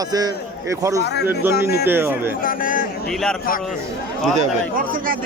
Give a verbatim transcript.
আছে এই খরচের জন্য নিতে হবে, ডিলার খরচ নিতে হবে।